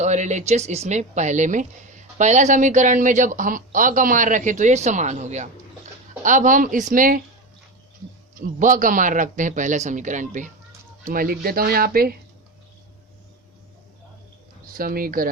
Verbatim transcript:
और L H S इसमें पहले में, पहला समीकरण में जब हम अ का मान रखे तो ये समान हो गया। अब हम इसमें ब का मान रखते हैं पहले समीकरण पे, तो मैं लिख देता हूँ यहाँ पे समीकरण